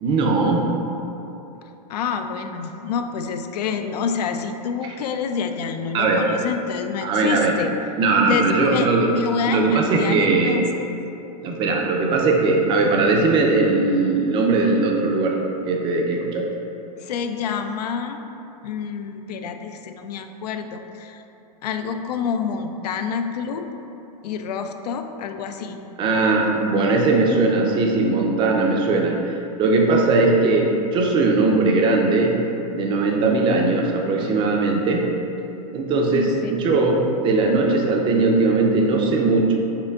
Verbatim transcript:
No. Ah, bueno, no, pues es que, o sea, si tú que eres de allá y no A lo ver, conoces, entonces no a ver, a ver. existe. No, no, pero Des- yo lo, Ven, lo voy a lo que pasa es denunciar que. entonces. No, espera, lo que pasa es que. A ver, para decirme el, el nombre del otro lugar que, te, que escuchaste. Se llama, mm, espérate, este no me acuerdo, algo como Montana Club y Rooftop, algo así. Ah, bueno, ese me suena, sí, sí, Montana me suena. Lo que pasa es que yo soy un hombre grande de noventa mil años aproximadamente, entonces Sí. yo de la noche salteña últimamente no sé mucho.